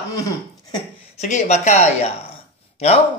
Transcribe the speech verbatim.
sige, Bakaya. No?